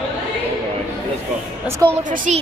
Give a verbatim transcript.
Alright, let's go. Let's go look for seats.